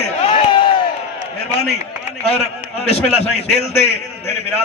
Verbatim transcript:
मेहरबानी और बिस्मिल्लाह साईं दिल दे मेरे